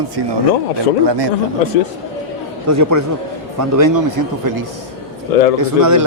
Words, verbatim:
sino no, del planeta, ¿no? Así es. Entonces yo por eso cuando vengo me siento feliz. Claro, es una de las